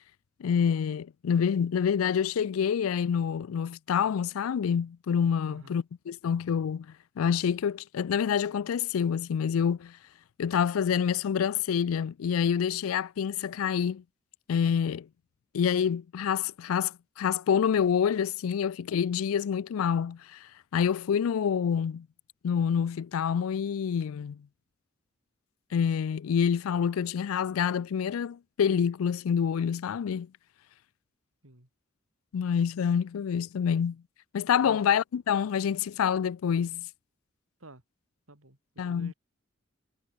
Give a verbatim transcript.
É, na ver- na verdade, eu cheguei aí no, no oftalmo, sabe? Por uma, por uma questão que eu, eu achei que eu. ti- Na verdade, aconteceu, assim, mas eu, eu tava fazendo minha sobrancelha e aí eu deixei a pinça cair. É, e aí ras, ras- raspou no meu olho, assim, eu fiquei dias muito mal. Aí eu fui no, no, no oftalmo e, é, e ele falou que eu tinha rasgado a primeira película, assim, do olho, sabe? Sim. Mas foi a única vez também. Mas tá bom, vai lá então. A gente se fala depois. Tá, tá bom. Depois a Tchau. gente